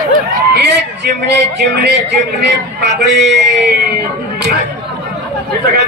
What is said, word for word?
ये चिमणी चिमणी चिमणी पापडी